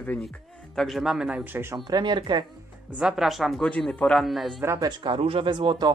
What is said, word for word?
wynik. Także mamy na jutrzejszą premierkę. Zapraszam, godziny poranne, zdrabeczka, różowe złoto.